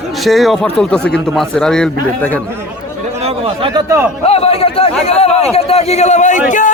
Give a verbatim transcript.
সেই অফার চলতেছে কিন্তু মাছের আর এল বিলের দেখেন।